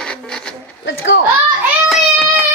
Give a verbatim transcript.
Let's go.